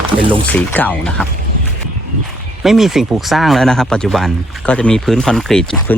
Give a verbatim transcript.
เป็นโรงสีเก่านะครับไม่มีสิ่งปลูกสร้างแล้วนะครับปัจจุบันก็จะมีพื้นคอนกรีตพื้น